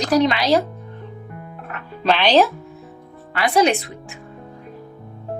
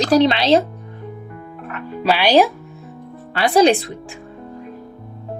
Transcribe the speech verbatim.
ايه تاني معايا؟ معايا عسل اسود.